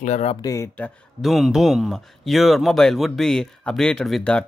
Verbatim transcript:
update, boom boom, your mobile would be updated with that